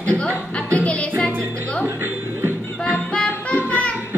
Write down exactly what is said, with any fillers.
Atau ke lesa cik tu.